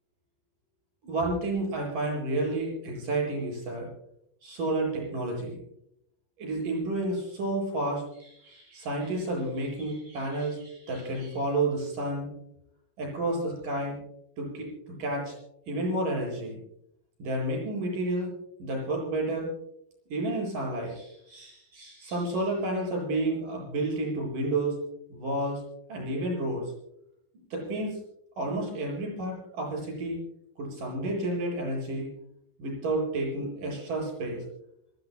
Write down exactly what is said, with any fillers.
One thing I find really exciting is the solar technology. It is improving so fast, scientists are making panels that can follow the sun across the sky to, ki- to catch even more energy. They are making material that work better even in sunlight. Some solar panels are being uh, built into windows, walls, and even roads. That means almost every part of a city could someday generate energy without taking extra space.